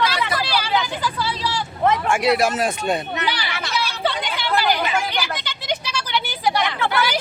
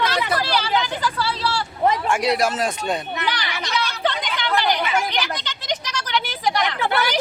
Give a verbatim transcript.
আগে এটা আপনি আসলেন